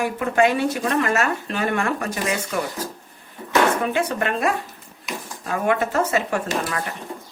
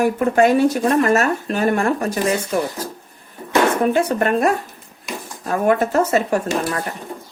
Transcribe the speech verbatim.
ఇప్పుడు పైనుంచి కూడా మళ్ళీ నూనె మనం కొంచెం వేసుకోవచ్చు. వేసుకుంటే శుభ్రంగా ఊటతో సరిపోతుంది అన్నమాట.